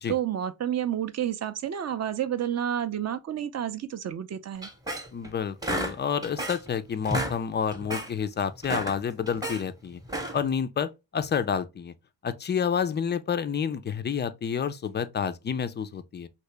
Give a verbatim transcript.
जी। तो मौसम या मूड के हिसाब से ना आवाज़ें बदलना दिमाग को नई ताज़गी तो ज़रूर देता है। बिल्कुल और सच है कि मौसम और मूड के हिसाब से आवाज़ें बदलती रहती हैं और नींद पर असर डालती हैं। अच्छी आवाज़ मिलने पर नींद गहरी आती है और सुबह ताजगी महसूस होती है।